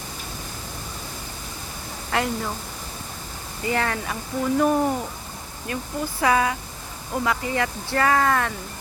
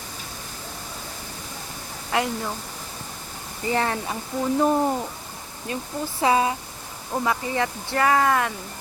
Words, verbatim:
Ano, yan, ang puno. Yung pusa, umakyat dyan.